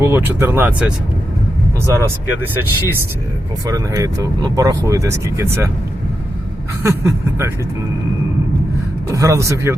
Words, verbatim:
Було чотирнадцять, ну зараз п'ятдесят шість по Фаренгейту. Ну порахуйте, скільки це. Навіть градусів